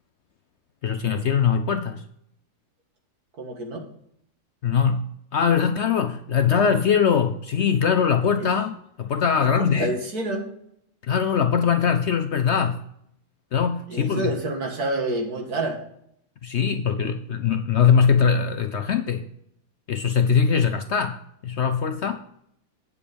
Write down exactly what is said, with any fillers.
Pero si en el cielo no hay puertas. ¿Cómo que no? No. Ah, ¿verdad? Claro. La entrada al cielo. Sí, claro, la puerta. La puerta La puerta del grande. cielo. Claro, la puerta para entrar al cielo es verdad. Claro, Y sí, eso porque, debe ser una llave muy cara. sí, porque no, no hace más que tra- entrar gente. Eso se tiene que desgastar. Eso a la fuerza.